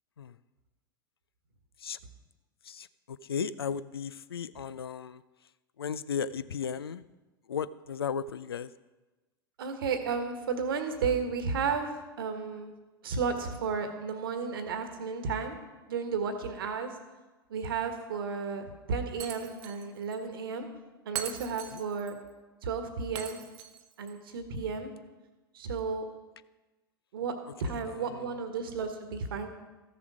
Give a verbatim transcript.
Hmm. Okay, I would be free on um Wednesday at eight p m. What does that work for you guys? Okay, um, for the Wednesday, we have um, slots for the morning and afternoon time during the working hours. We have for ten a m and eleven a m, and we also have for twelve p m and two p m. So, what Okay. time, what one Um. of those slots would be fine?